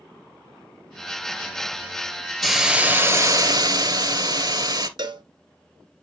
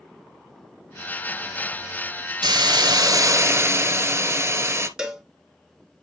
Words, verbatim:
(no speech)